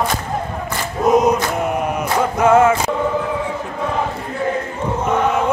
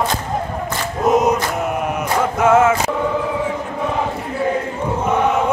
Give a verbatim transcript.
Una